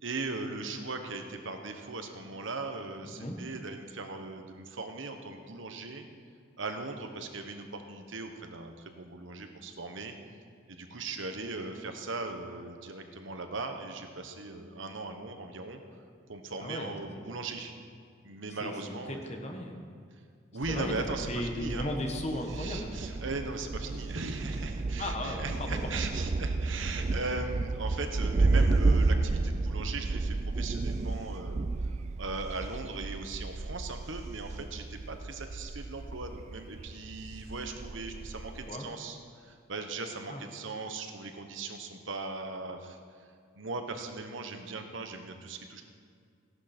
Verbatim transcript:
Et heu, le choix qui a été par défaut à ce moment-là, heu, Mmh. c'était d'aller me faire, heu, de me former en tant que boulanger à Londres parce qu'il y avait une opportunité auprès d'un très bon boulanger pour se former et du coup, je suis allé, heu, faire ça, heu, directement là-bas et j'ai passé, heu, un an à Londres environ pour me Ah former ouais, en boulanger. Mais c'est c'est malheureusement, très, ouais. très varié. C'est très Oui, non, varié, mais tu as tu attends, as c'est pas fait fini, hein. vraiment des sauts incroyables. Eh non, mais c'est pas fini. Ah, ah, pardon, pardon. Hem, en fait, heu, mais même le l'activité de boulanger, je l'ai fait professionnellement, heu, à à Londres et aussi en France un peu, mais en fait, j'étais pas très satisfait de l'emploi, donc même et puis, ouais, je trouvais j ça manquait de Pourquoi? sens. Bah, déjà, ça manquait de Ah, sens, je trouve les conditions sont pas moi, personnellement, j'aime bien le pain, j'aime bien tout ce qui touche